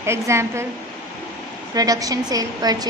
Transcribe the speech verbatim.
Example, production, sale, purchase.